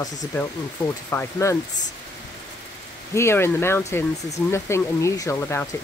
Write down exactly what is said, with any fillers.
houses are built in four to five months. Here in the mountains, there's nothing unusual about it